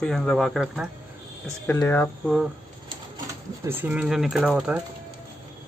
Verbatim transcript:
तो यहाँ दबा के रखना है। इसके लिए आप इसी में जो निकला होता है